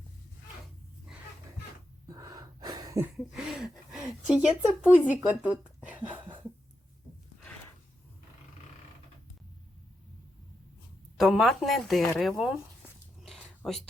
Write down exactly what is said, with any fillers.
Чи є це пузіко тут? Томатне дерево. Ось